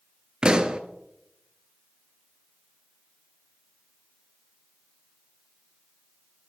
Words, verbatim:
(no speech)